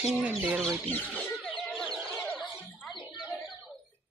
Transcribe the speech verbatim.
And they are waiting.